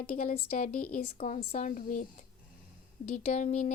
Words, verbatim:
Practical study is concerned with determining